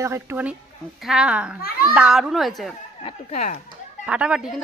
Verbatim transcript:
দেখো একটুখানি খা, দারুণ হয়েছে, একটু খা ফাটাফাটি। কিন্তু